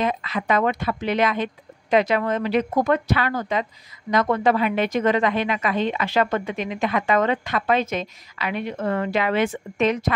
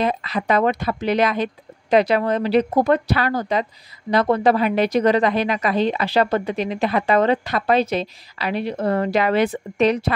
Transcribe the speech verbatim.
हातावर थापलेले आहेत, त्याच्यामुळे म्हणजे खूपच छान होतात. ना कोणता भांड्याची गरज आहे ना काही. अशा पद्धतीने ते हातावरच थापायचे आणि ज्यावेळेस तेल छान